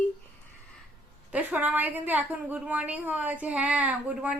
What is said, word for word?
তো সোনামাকে কিন্তু এখন গুড মর্নিং হয়েছে। হ্যাঁ গুড মর্নিং